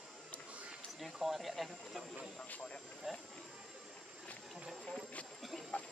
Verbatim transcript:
đi kho rẻ đây